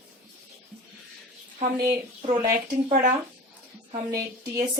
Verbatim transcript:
हमने प्रोलैक्टिन पढ़ा, हमने टी एस